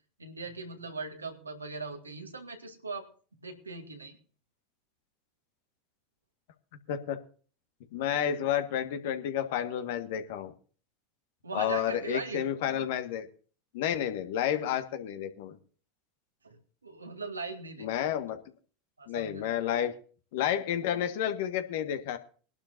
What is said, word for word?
India के मतलब world cup वगैरह होते हैं, इन सब मैचेस को आप देखते हैं कि नहीं? मैं इस बार ट्वेंटी ट्वेंटी का फाइनल मैच देखा हूँ। वहां जाके और थे एक लाइव? सेमीफाइनल मैच देख। नहीं नहीं नहीं, लाइव आज तक नहीं देखा मैं। मतलब लाइव नहीं देखा? मैं मतलब हाँ, नहीं, समझा। मैं लाइव लाइव इंटरनेशनल क्रिकेट नहीं देखा।